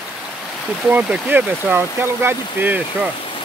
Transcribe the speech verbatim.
Esse ponto aqui, pessoal, aqui é lugar de peixe, ó.